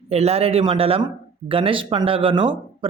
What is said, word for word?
ఎల్లారెడ్డి మండలం గణేష్ పండుగను